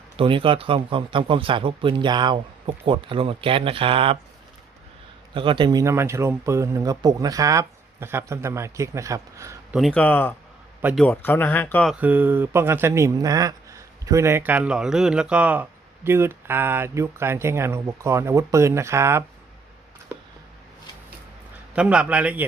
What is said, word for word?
ตรงนี้ก็ทำความทำความสะอาดพวกปืนยาวพวกกดอารมณ์กับแก๊สนะครับแล้วก็จะมีน้ำมันฉลมปืนหนึ่งกระปุกนะครับนะครับท่านสมาชิกนะครับตัวนี้ก็ประโยชน์เขานะฮะก็คือป้องกันสนิมนะฮะช่วยในการหล่อลื่นแล้วก็ยืดอายุการใช้งานของอุปกรณ์อาวุธปืนนะครับสำหรับรายละเอียด